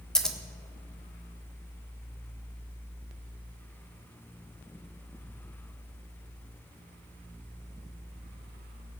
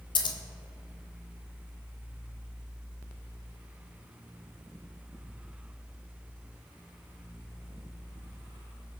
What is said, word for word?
(no speech)